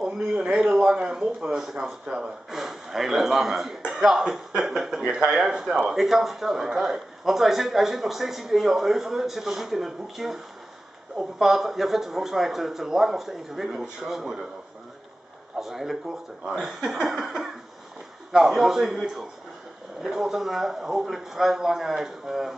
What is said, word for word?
om nu een hele lange mop te gaan vertellen. Een hele lange? Ja. Die ga jij vertellen? Ik ga hem vertellen, okay. Ja. Want hij zit, hij zit nog steeds niet in jouw oeuvre, het zit ook niet in het boekje. Op een paar, jij vindt hem volgens mij te, te lang of te ingewikkeld. Schoonmoeder of? Als een hele korte. Ah, ja. Nou, heel ingewikkeld. Dit wordt een uh, hopelijk vrij lange uh,